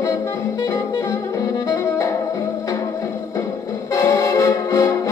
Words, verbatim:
(no speech)